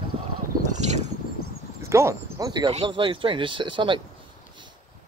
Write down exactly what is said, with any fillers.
It's gone. Honestly, guys, that was very strange. It sounded like